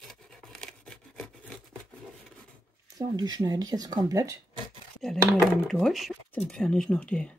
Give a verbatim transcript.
So, und die schneide ich jetzt komplett der Länge lang durch. Jetzt entferne ich noch die